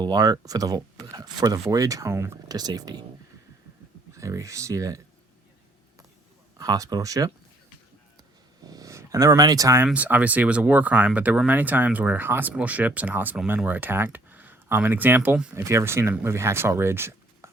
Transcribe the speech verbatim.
for the for the voyage home to safety. There we see that hospital ship. And there were many times, obviously it was a war crime, but there were many times where hospital ships and hospital men were attacked. Um, an example, if you ever seen the movie Hacksaw Ridge,